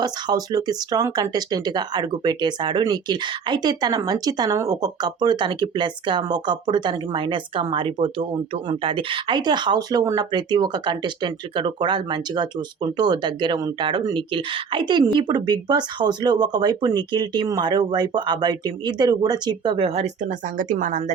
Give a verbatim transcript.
Boss హౌస్లోకి strong కంటెస్టెంట్గా అడుగు పెట్టేశాడు నిఖిల్. అయితే తన మంచితనం ఒక్కొక్కప్పుడు తనకి ప్లస్గా ఒకప్పుడు తనకి మైనస్గా మారిపోతూ ఉంటూ ఉంటుంది. అయితే హౌస్లో ఉన్న ప్రతి ఒక్క కంటెస్టెంట్ కూడా మంచిగా చూసుకుంటూ దగ్గర ఉంటాడు నిఖిల్. అయితే ఇప్పుడు బిగ్ బాస్ హౌస్లో ఒకవైపు నిఖిల్ టీం, మరోవైపు అభయ్ టీం ఇద్దరు కూడా చీప్గా వ్యవహరిస్తున్న సంగతి మనందరికీ